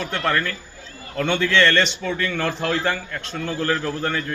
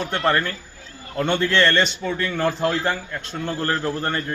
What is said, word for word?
করতে পারেনি। অন্যদিকে এলএস স্পোর্টিং নর্থ হাউইতাং এক শূন্য গোলের ব্যবধানে